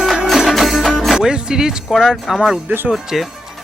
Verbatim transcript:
web series করার আমার উদ্দেশ্য হচ্ছে